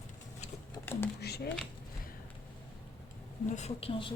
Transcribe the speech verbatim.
boucher neuf fois quinze euros.